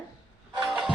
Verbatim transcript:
(no speech)